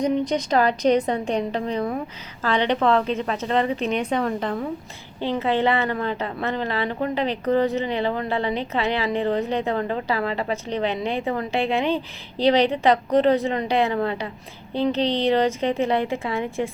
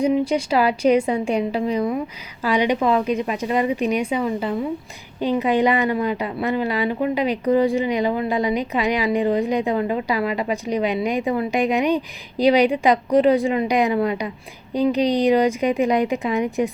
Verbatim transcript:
నుంచి స్టార్ట్ చేసాం తినటం. మేము ఆల్రెడీ పావు కేజీ పచ్చడి వరకు తినేసే ఉంటాము. ఇంకా ఇలా అనమాట. మనం ఇలా అనుకుంటాం ఎక్కువ రోజులు నిలవ ఉండాలని, కానీ అన్ని రోజులు అయితే ఉండవు. టమాటా పచ్చళ్ళు ఇవన్నీ అయితే ఉంటాయి, కానీ ఇవైతే తక్కువ రోజులు ఉంటాయి అన్నమాట. ఇంక ఈ రోజుకైతే ఇలా అయితే కానిచ్చేసి